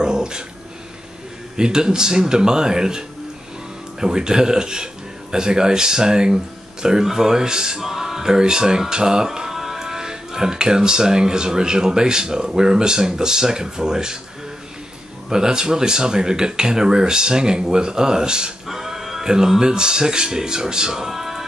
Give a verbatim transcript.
world. He didn't seem to mind, and we did it. I think I sang third voice, Barry sang top, and Ken sang his original bass note. We were missing the second voice. But that's really something to get Ken Herrera singing with us in the mid sixties or so.